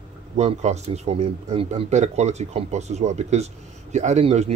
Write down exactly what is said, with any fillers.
worm castings for me, and, and, and better quality compost as well, because you're adding those